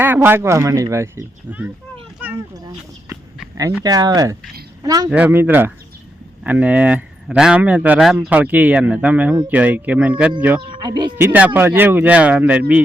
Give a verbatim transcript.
આ ભાગવા માંડી પાછી અંકા આવે જો મિત્રો. અને રામે તો રામફળ કે યાર ને તમે શું કહો કમેન્ટ કરજો. સીતાફળ જેવું જ આવે અંદર બી